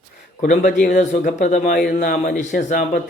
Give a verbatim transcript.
കുടുംബജീവിതം സുഖപ്രദമായിരുന്ന മനുഷ്യൻ സാമ്പത്തിക